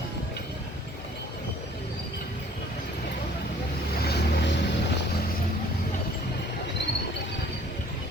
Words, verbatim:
(no speech)